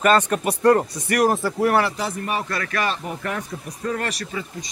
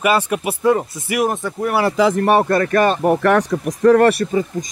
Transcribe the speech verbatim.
Балканска пастърва. Със сигурност, ако има на тази малка река балканска пастърва, ще предпочитам